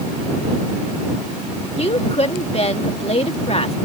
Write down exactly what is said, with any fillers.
You couldn't bend a blade of grass